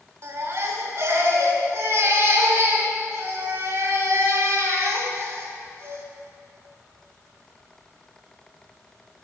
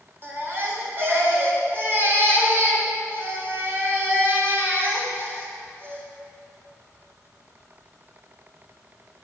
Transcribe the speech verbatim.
(no speech)